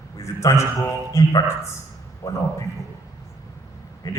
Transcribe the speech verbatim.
with a tangible impact on our people.